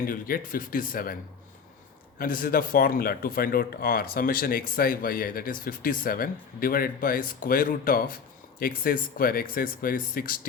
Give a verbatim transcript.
and you will get fifty-seven. And this is the formula to find out R, summation xi yi, that is fifty-seven divided by square root of xi square. Xi square is sixty.